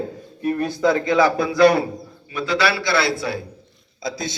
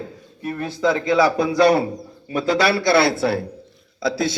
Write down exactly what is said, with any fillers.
की वीस तारखेला आपण जाऊन मतदान करायचं आहे. अतिशय